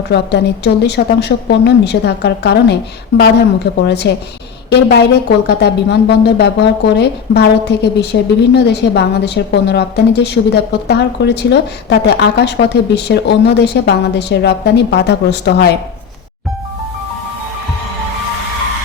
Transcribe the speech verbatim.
রপ্তানির চল্লিশ শতাংশ পণ্য নিষেধাজ্ঞার কারণে বাধার মুখে পড়েছে। এর বাইরে কলকাতা বিমানবন্দর ব্যবহার করে ভারত থেকে বিশ্বের বিভিন্ন দেশে বাংলাদেশের পণ্য রপ্তানি যে সুবিধা প্রত্যাহার করেছিল, তাতে আকাশপথে বিশ্বের অন্য দেশে বাংলাদেশের রপ্তানি বাধাগ্রস্ত হয়।